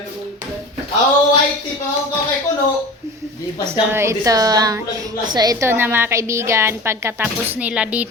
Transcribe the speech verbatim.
Oh, ay tipong ko kay kuno. So ito, so ito na mga kaibigan, pagkatapos nila dito